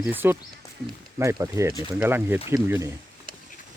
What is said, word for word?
ที่สุดในประเทศนี่เพิ่นกำลังเฮ็ดพิมพ์อยู่นี่